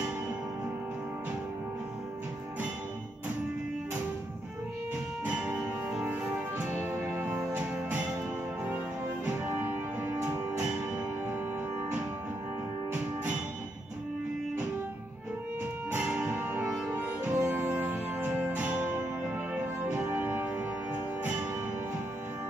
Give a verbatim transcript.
(no speech)